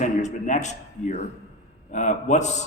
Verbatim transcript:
ten years, but next year, uh, what's